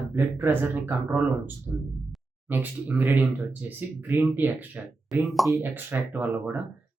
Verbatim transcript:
Blood ప్రెషర్ని కంట్రోల్లో ఉంచుతుంది. Next ingredient వచ్చేసి green tea extract. Green tea extract వల్ల కూడా